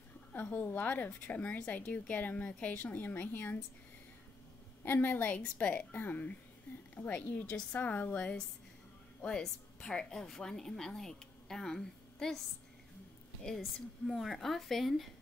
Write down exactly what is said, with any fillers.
a whole lot of tremors. I do get them occasionally in my hands and my legs, but um, what you just saw was was part of one in my leg. Um, this is more often